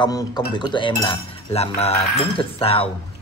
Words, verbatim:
Công công việc của tụi em là làm uh, bún thịt xào